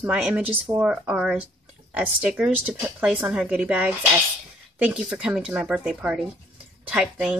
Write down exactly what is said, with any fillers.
my images for are as stickers to put place on her goodie bags as thank you for coming to my birthday party type thing.